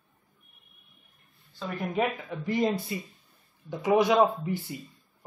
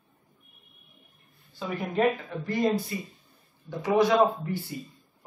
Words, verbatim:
So we can get B and C, the closure of B C.